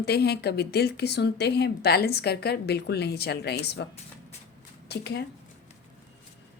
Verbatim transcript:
सुनते हैं, कभी दिल की सुनते हैं, बैलेंस कर कर बिल्कुल नहीं चल रहे इस वक्त, ठीक है।